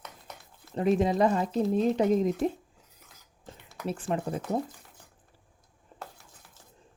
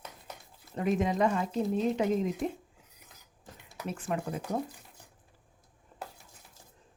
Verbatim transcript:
ನೋಡಿ ಇದನ್ನೆಲ್ಲ ಹಾಕಿ ನೀಟಾಗಿ ಈ ರೀತಿ ಮಿಕ್ಸ್ ಮಾಡ್ಕೋಬೇಕು.